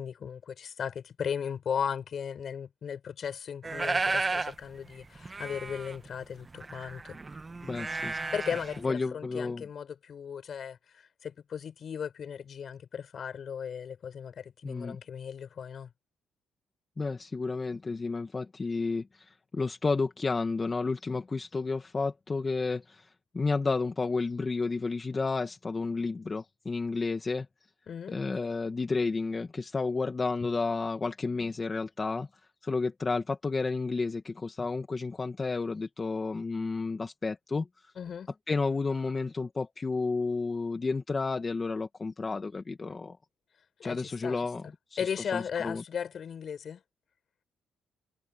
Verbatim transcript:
Quindi comunque ci sta che ti premi un po' anche nel nel processo in cui ancora stai cercando di avere delle entrate e tutto quanto. Beh, sì, Perché magari te voglio l'affronti anche proprio in modo più cioè sei più positivo, hai più energia anche per farlo e le cose magari ti vengono mh. anche meglio poi, no? Beh, sicuramente sì, ma infatti lo sto adocchiando, no, l'ultimo acquisto che ho fatto che mi ha dato un po' quel brio di felicità è stato un libro in inglese, Mh-mh. ehm, di trading che stavo guardando da qualche mese in realtà, solo che tra il fatto che era in inglese e che costava comunque cinquanta euro ho detto: "Mhmm, aspetto". Mh-mh. Appena ho avuto un momento un po' più di entrate, allora l'ho comprato, capito? Cioè Eh, ci adesso ce sta, ci l'ho, sta. E so sto riesci a ehm, a stavo studiartelo in inglese?